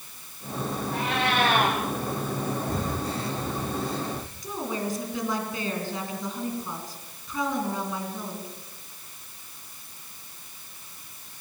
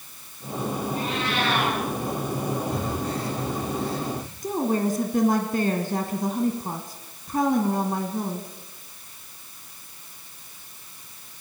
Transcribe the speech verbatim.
Delawares have been like bears after the honeypots, prowling around my village.